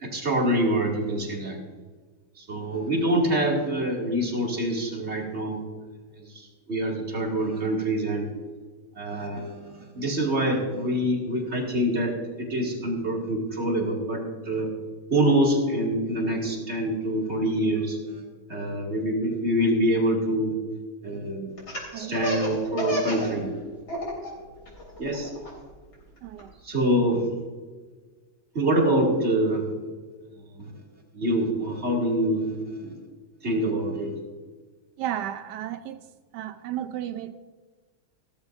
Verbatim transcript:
extraordinary word, you can say that. So we don't have uh, resources right now, uh, as we are the third world countries, and uh, this is why we, we I think that it is uncontrollable. But uh, who knows, in, in the next ten to twenty years, uh, we, we, will- we will be able to uh, stand our, for our country. Yes. Ah, yeah. So what about uh, uh, you? How do you think about it? Yeah, uh, it's uh, I'm agree with